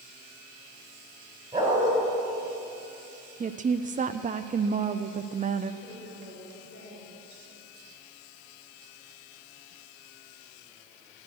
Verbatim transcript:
Yetive sat back and marveled at the matter.